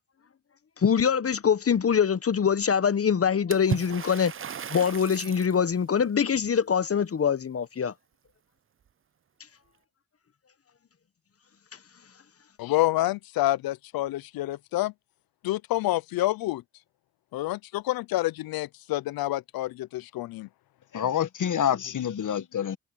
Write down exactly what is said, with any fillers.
پوریا رو بهش گفتیم پوریا جان تو تو بازی شهروندی، این وحید داره اینجوری میکنه، با رولش اینجوری بازی میکنه، بکش زیر قاسم تو بازی مافیا. بابا من سرد از چالش گرفتم دو تا مافیا بود. بابا من چیکار کنم کرجی نکس داده نباید تارگتش کنیم. آقا کی افشین و بلاک داره؟